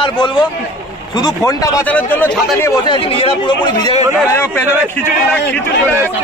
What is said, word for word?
আর বলবো শুধু ফোনটা বাঁচানোর জন্য ছাতা নিয়ে বসে আছি, নিজেরা পুরোপুরি ভিজে গেছে।